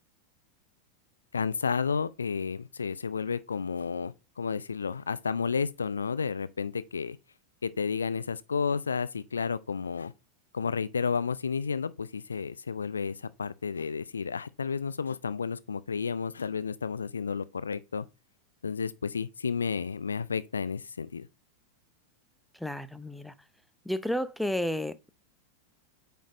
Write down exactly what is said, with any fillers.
cansado, eh, se se vuelve como, ¿cómo decirlo? Hasta molesto, ¿no? De repente que que te digan esas cosas y claro, como como reitero, vamos iniciando, pues sí se se vuelve esa parte de decir: "Ah, tal vez no somos tan buenos como creíamos, tal vez no estamos haciendo lo correcto". Entonces, pues sí, sí me me afecta en ese sentido. Claro, mira, yo creo que